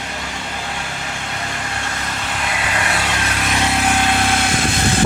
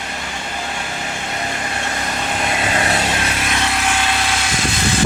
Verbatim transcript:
(no speech)